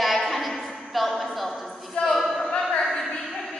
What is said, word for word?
I kind of felt myself just be. So remember, if you beat him